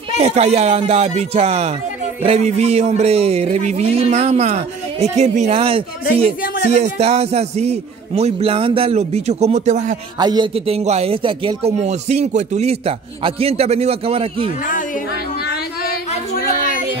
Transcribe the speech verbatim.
Que callada anda, bicha. Reviví, hombre, reviví, mamá. Es que mira, si, si estás así, muy blanda, los bichos, ¿cómo te vas a...? Ayer que tengo a este, aquel, como cinco de tu lista. ¿A quién te ha venido a acabar aquí? Nadie.